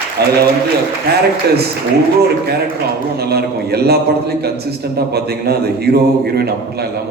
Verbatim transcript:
அதில் வந்து கேரக்டர்ஸ், ஒவ்வொரு கேரக்டரும் அவ்வளோ நல்லாயிருக்கும். எல்லா படத்துலையும் கன்சிஸ்டண்ட்டாக பார்த்தீங்கன்னா அது ஹீரோ ஹீரோயின் அப்படிலாம் இல்லாமல்